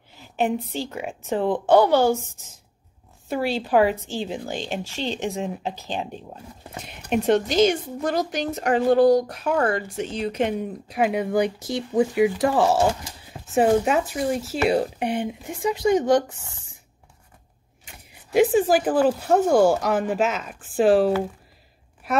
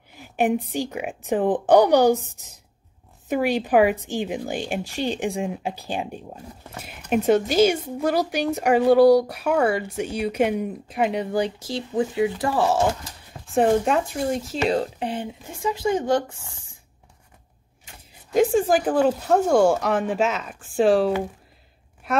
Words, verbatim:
and Secret. So almost three parts evenly, and she is in a candy one. And so these little things are little cards that you can kind of like keep with your doll. So that's really cute. And this actually looks, this is like a little puzzle on the back. So how